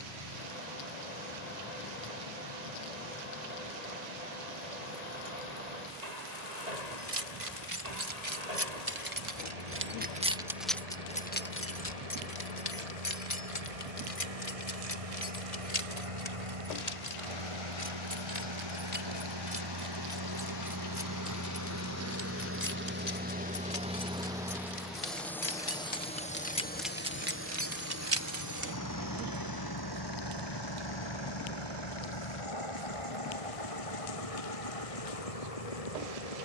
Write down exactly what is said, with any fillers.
(no speech)